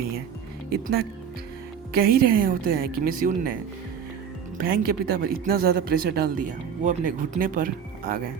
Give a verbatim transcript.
नहीं है, इतना कह ही रहे होते हैं कि मिस यून ने फैंग के पिता पर इतना ज़्यादा प्रेशर डाल दिया, वो अपने घुटने पर आ गए।